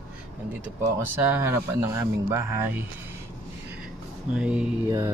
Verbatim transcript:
Nandito po ako sa harapan ng aming bahay. May uh,